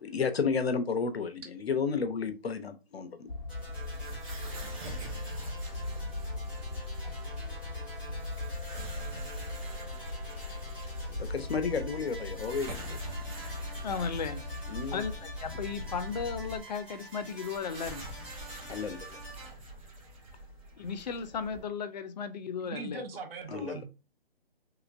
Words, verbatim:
ഈ അച്ഛനൊക്കെ അന്നേരം പുറകോട്ട് വലിഞ്ഞു. എനിക്ക് തോന്നുന്നില്ല പുള്ളി ഇപ്പം അതിനകത്തുണ്ടെന്ന്. കരിസ്മാറ്റിക് അടിപൊളി കേട്ടോ. ആണല്ലേ? അപ്പൊ ഈ പണ്ട് ഉള്ള കരിസ്മാറ്റിക് ഇതുപോലെ അല്ലായിരുന്നു? അല്ലല്ലോ. ഇനിഷ്യൽ സമയത്തുള്ള കരിസ്മാറ്റിക് ഇതുപോലെ അല്ലേ?